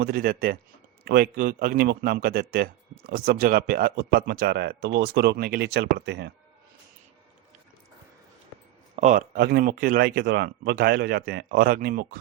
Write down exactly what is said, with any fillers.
समुद्री दैत्य वो एक अग्निमुख नाम का दैत्य उस सब जगह पे उत्पात मचा रहा है, तो वो उसको रोकने के लिए चल पड़ते हैं और अग्निमुख की लड़ाई के दौरान वह घायल हो जाते हैं और अग्निमुख